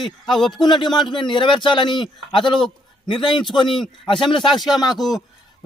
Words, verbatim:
ఆ ఒప్పుకున్న డిమాండ్ నేను నెరవేర్చాలని అతను నిర్ణయించుకొని అసెంబ్లీ సాక్షిగా మాకు